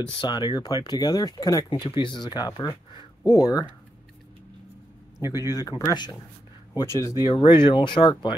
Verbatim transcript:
solder your pipe together, connecting two pieces of copper, or you could use a compression, which is the original shark bite.